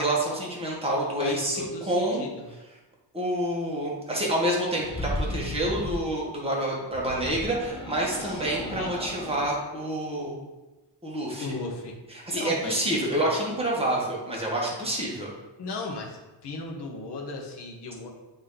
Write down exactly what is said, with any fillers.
relação sentimental do Ace com o... assim, ao mesmo tempo para protegê-lo do, do Barba Negra, mas também para motivar o, o Luffy. O Luffy. Assim, não, é possível. Eu acho improvável, mas eu acho possível. Não, mas vindo do Oda, assim, de um...